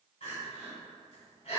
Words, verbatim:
(no speech)